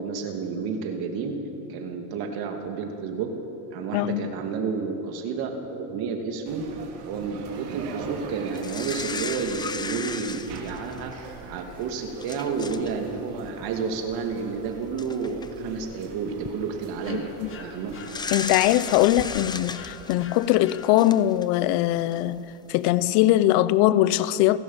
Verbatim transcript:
مثلًا من يومين كان قديم، كان طلع كده على تطبيق الفيسبوك عن واحدة آه. كانت عاملة له قصيدة أو أغنية باسمه، هو من كتر الكسوف كان يعني لدرجة إن هو يخلّوه يقعّدها على الكرسي بتاعه ويقول لها إن هو عايز يوصّلها إن ده كلّه خمس آلاف ده كلّه كتير عليّا، فاهمة؟ أنت عارف هاقول لك من من كتر إتقانه آآ في تمثيل الأدوار والشخصيات